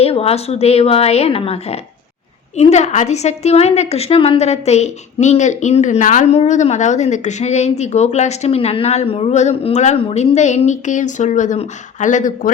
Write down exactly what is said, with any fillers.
வாசுதேவாய நமக. இந்த அதிசக்தி வாய்ந்த கிருஷ்ண மந்திரத்தை நீங்கள் இன்று நாள் முழுவதும், அதாவது இந்த கிருஷ்ண ஜெயந்தி கோகுலாஷ்டமி நன்னாள் முழுவதும் உங்களால் முடிந்த எண்ணிக்கையில் சொல்வதும் அல்லது குறை